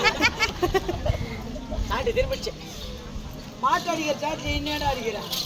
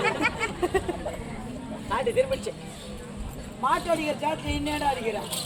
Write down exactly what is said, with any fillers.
ஆட்டி திரும்பிச்சு மாட்டு அடிக்கிற சாத்தி என்னடா அடிக்கிறான்